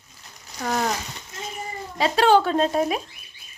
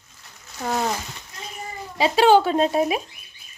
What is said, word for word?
ആ എത്ര കൊക്കുണ്ട് ഏട്ടാ അതിൽ?